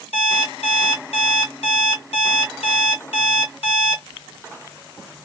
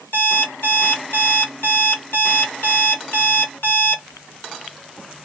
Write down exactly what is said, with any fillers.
(no speech)